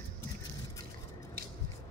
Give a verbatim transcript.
(no speech)